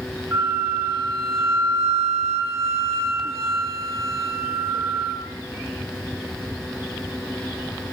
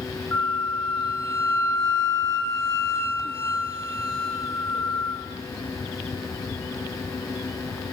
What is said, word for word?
(no speech)